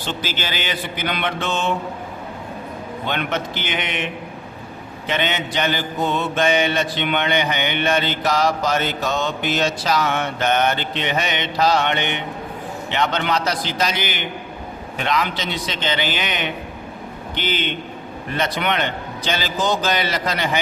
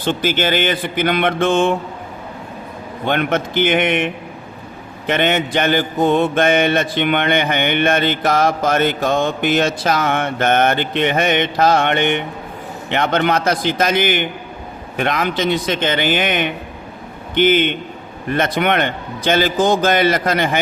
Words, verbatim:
सुक्ति कह रही है, सुक्ति नंबर दो वनपथ की है। कह रहे हैं जल को गए लक्ष्मण है लरिका पर को पिय धार के है ठाड़े। यहाँ पर माता सीता जी रामचंद्र से कह रही हैं कि लक्ष्मण जल को गए लखन है